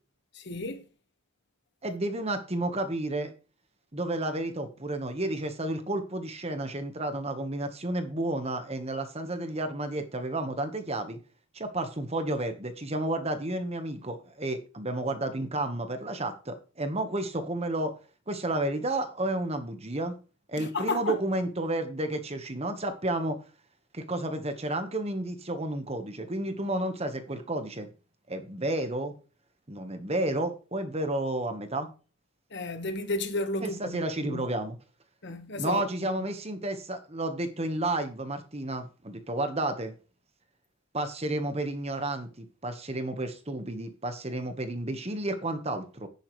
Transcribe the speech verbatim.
Sì, e devi un attimo capire dov'è la verità oppure no. Ieri c'è stato il colpo di scena, c'è entrata una combinazione buona e nella stanza degli armadietti avevamo tante chiavi. Ci è apparso un foglio verde, ci siamo guardati io e il mio amico e abbiamo guardato in cam per la chat. E mo questo come lo... Questa è la verità o è una bugia? È il primo documento verde che ci è uscito. Non sappiamo che cosa pensare. C'era anche un indizio con un codice. Quindi tu mo non sai se quel codice è vero, non è vero o è vero a metà. eh, devi deciderlo E tu. stasera ci riproviamo. Eh, No, ci esatto. siamo messi in testa, l'ho detto in live, Martina. Ho detto, guardate, passeremo per ignoranti, passeremo per stupidi, passeremo per imbecilli e quant'altro.